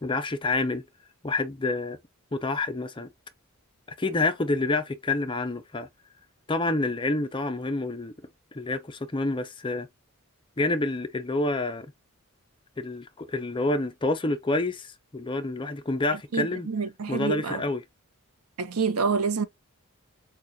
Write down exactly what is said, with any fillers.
ما بيعرفش يتعامل، واحد آه، متوحد مثلا، اكيد هياخد اللي بيعرف يتكلم عنه. فطبعا العلم طبعا مهم، واللي هي كورسات مهمة، بس آه، جانب ال- اللي هو ال- اللي هو التواصل الكويس، واللي هو إن الواحد يكون بيعرف اكيد يتكلم، لازم الموضوع الواحد ده بيفرق يبقى، قوي. اكيد اه لازم